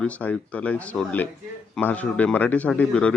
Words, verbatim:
Police आयुक्तालय सोडले. Maharashtra today मराठीसाठी ब्युरो